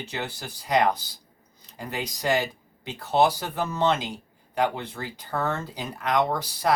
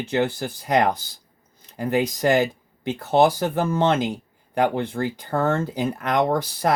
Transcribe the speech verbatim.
Joseph's house. And they said, because of the money that was returned in our sack,